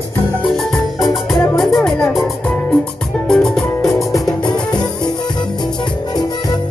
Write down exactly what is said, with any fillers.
Pero pónganse a bailar.